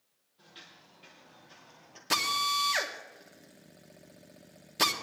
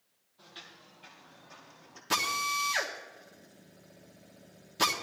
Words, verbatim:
(no speech)